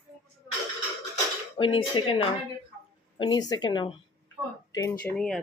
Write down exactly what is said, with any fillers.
ওই নিচ থেকে নাও, ওই নিচ থেকে নাও, টেনশনই আছে।